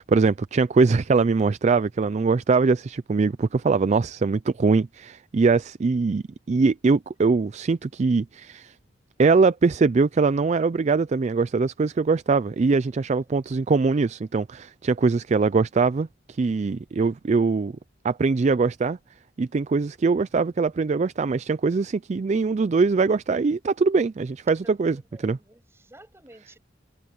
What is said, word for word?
Por exemplo, tinha coisa que ela me mostrava que ela não gostava de assistir comigo, porque eu falava, nossa, isso é muito ruim. E, as- e, e eu, eu sinto que ela percebeu que ela não era obrigada também a gostar das coisas que eu gostava. E a gente achava pontos em comum nisso. Então, tinha coisas que ela gostava, que eu, eu aprendi a gostar, e tem coisas que eu gostava que ela aprendeu a gostar. Mas tinha coisas assim que nenhum dos dois vai gostar e tá tudo bem. A gente faz outra coisa, entendeu? Exatamente.